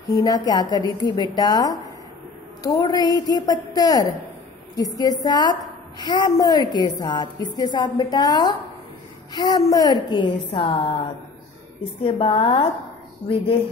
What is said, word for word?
हीना क्या कर रही थी बेटा? तोड़ रही थी पत्थर। किसके साथ? हैमर के साथ। किसके साथ बेटा? हैमर के साथ। इसके बाद विजय